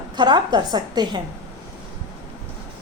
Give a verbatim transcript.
खराब कर सकते हैं।